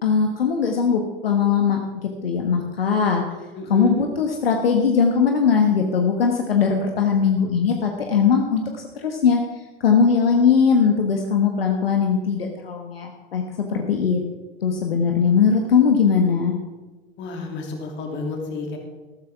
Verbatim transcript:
Eee, kamu nggak sanggup lama-lama gitu ya, maka kamu Mhm. butuh strategi jangka menengah gitu, bukan sekedar bertahan minggu ini, tapi emang untuk seterusnya. Kamu hilangin tugas kamu pelan-pelan yang tidak terlalu ngefek, seperti itu sebenarnya. Menurut kamu gimana? Wah, masuk akal banget sih, kayak